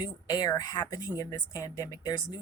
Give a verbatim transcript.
new air happening in this pandemic. There's new